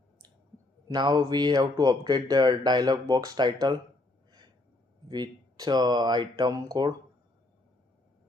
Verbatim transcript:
Now we have to update the dialog box title with uh, item code.